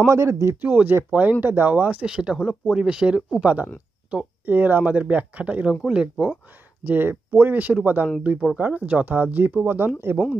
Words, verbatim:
আমাদের দ্বিতীয় যে পয়েন্টটা দেওয়া আছে সেটা হলো পরিবেশের উপাদান। তো এর আমাদের ব্যাখ্যাটা এরকম লিখব যে পরিবেশের উপাদান দুই প্রকার, যথা জীব উপাদান এবং